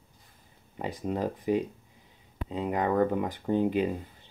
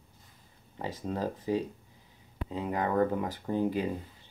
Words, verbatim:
Nice snug fit. Ain't gotta worry about my screen getting